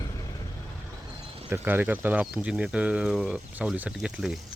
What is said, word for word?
तर कार्यकर्त्यांना आपण जे नेट सावलीसाठी घेतलं आहे